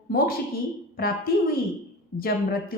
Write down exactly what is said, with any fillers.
मोक्ष की प्राप्ति हुई। जब मृत्यु